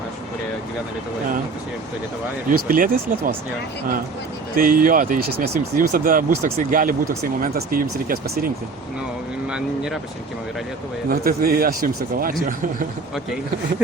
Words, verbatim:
Aš, kurie gyvena Lietuvoje, ja. Pasirinktų Lietuvą. Jūs pilietis Lietuvos? Jo. Ja. Tai jo, tai iš esmės jums, jums tada bus toksai, gali būti toksai momentas, kai jums reikės pasirinkti. Nu, man nėra pasirinkimo, yra Lietuvoje. Na, tai, tai aš jums sakau, ačiū. Ok.